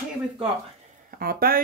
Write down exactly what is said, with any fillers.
here we've got our bow.